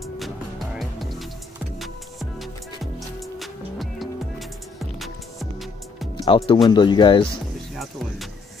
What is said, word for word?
Out the window, you guys. Fishing out the window.